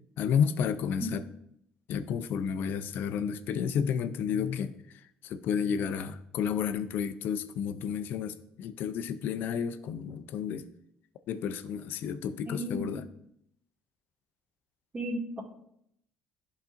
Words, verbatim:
Al menos para comenzar. Ya conforme vayas agarrando experiencia, tengo entendido que se puede llegar a colaborar en proyectos, como tú mencionas, interdisciplinarios, con un montón de, de personas y de tópicos que Sí, abordar. sí.